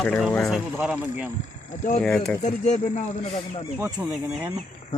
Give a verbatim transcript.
खड़े हुए हैं। अच्छा, उधर जे बिना उधर रखना दे। पूछूं लेकिन है ना।